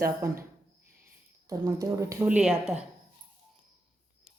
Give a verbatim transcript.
आपण. तर मग तेवढं ठेवले आता.